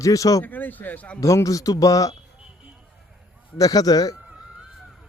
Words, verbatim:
যেসব ধ্বংসস্তূপ বা দেখা যায়